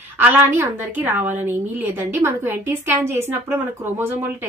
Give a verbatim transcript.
అలా అని అందరికీ రావాలని ఏమీ లేదండి. మనకు ఎన్టీ స్కాన్ చేసినప్పుడు మనకు క్రోమోజోమల్